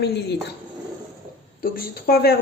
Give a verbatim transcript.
millilitres. Donc j'ai trois verres